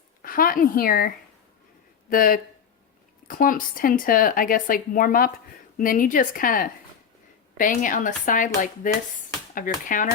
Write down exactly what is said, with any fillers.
hot in here, the clumps tend to, I guess, like warm up, and then you just kind of bang it on the side like this of your counter.